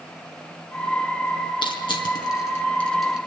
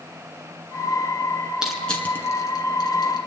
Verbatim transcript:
(no speech)